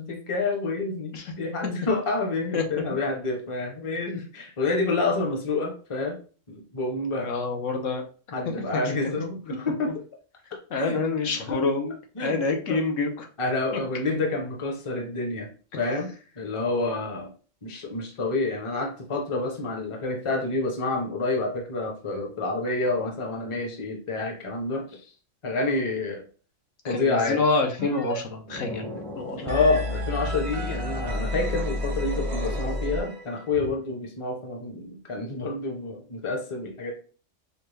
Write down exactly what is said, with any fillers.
تتجوزني في حد حبيبي في حد فاهم. الأغنية دي كلها أصلا مسروقة فاهم. بقوم بقى اه برضه حد بقى عاجز. انا مش خروج انا كينجكم. أنا أبو الليف ده كان مكسر الدنيا فاهم. اللي هو مش مش طبيعي يعني. أنا قعدت فترة بسمع الأغاني بتاعته دي، بسمعها من قريب على فكرة في في العربية مثلا وأنا ماشي بتاع الكلام ده. أغاني كان فظيعة يعني. نزلوها ألفين وعشرة تخيل ألفين وعشرة. اه ألفين وعشرة دي انا انا فاكر الفتره دي كنت بسمعه فيها، كان اخويا برضو بيسمعه فانا كان برضو متاثر بالحاجات